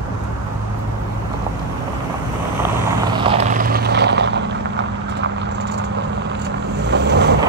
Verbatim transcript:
(no speech)